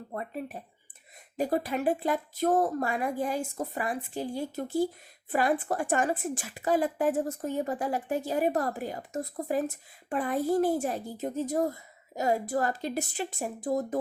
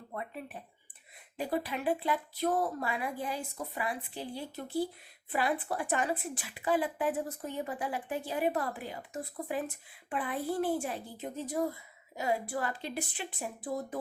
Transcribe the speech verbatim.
Important है। देखो थंडरक्लैप क्यों माना गया है इसको फ्रांस के लिए, क्योंकि फ्रांस को अचानक से झटका लगता है जब उसको ये पता लगता है कि अरे बाप रे अब तो उसको फ्रेंच पढ़ाई ही नहीं जाएगी, क्योंकि जो जो आपके डिस्ट्रिक्ट्स हैं, जो दो